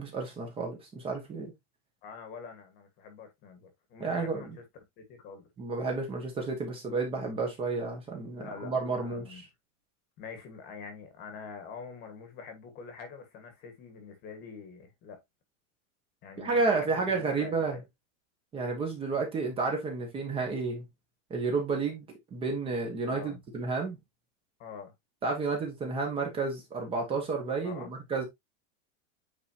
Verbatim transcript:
مش ارسنال خالص، مش عارف ليه. انا ولا انا انا مش بحب ارسنال برضه، ومش يعني بحب ب- مانشستر سيتي خالص. ما بحبش مانشستر سيتي، بس بقيت بحبها شوية عشان لا لا عمر انا مرموش. ماشي م- يعني انا اه مرموش بحبه كل حاجه، بس انا السيتي بالنسبه لي لا، في يعني ما حاجة في بحبش حاجة الاداء غريبة. بتاعه. يعني بص دلوقتي انت عارف ان في نهائي اليوروبا ليج بين اليونايتد اه وتوتنهام. اه انت عارف يونايتد وتوتنهام مركز اربعتاشر باين اه ومركز